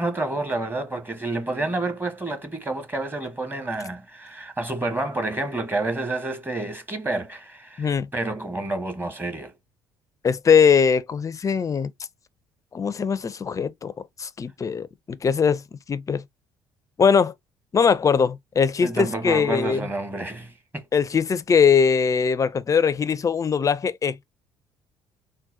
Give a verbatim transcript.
otra voz, la verdad, porque si le podrían haber puesto la típica voz que a veces le ponen a, a Superman, por ejemplo, que a veces es este Skipper, Ujú. pero con una voz más seria. Este, ¿cómo se dice? ¿Cómo se llama este sujeto? Skipper. El que hace de Skipper. Bueno, no me acuerdo. El Yo chiste es tampoco me acuerdo su que. nombre. El chiste es que Marco Antonio Regil hizo un doblaje